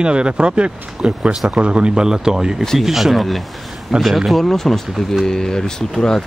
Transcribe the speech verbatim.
Una vera e propria è questa cosa con i ballatoi. E sì, ci sono Adelle. Invece attorno sono state che ristrutturate